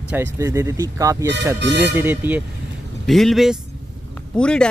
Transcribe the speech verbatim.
अच्छा स्पेस दे देती है, काफ़ी अच्छा व्हील बेस दे देती है। व्हील बेस पूरी